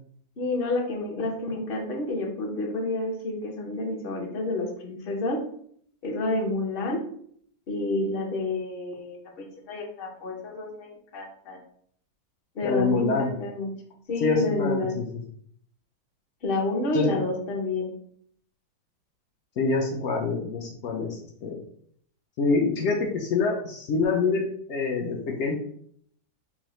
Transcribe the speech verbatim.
Sí, no, la que me- las que me encantan, que yo pondré, podría decir que son de mis favoritas de las princesas, es la de Mulan y la de la princesa y el sapo. Esas dos me encantan. De La de verdad me Mulan. encantan mucho. Sí, Sí, yo esa sé de cuál es, Mulan. sí, sí, sí. La uno y la Sí, dos también. sí, ya sé cuál, ya sé cuál es. Este. Sí, fíjate que sí la, sí la vi de, eh, de pequeño,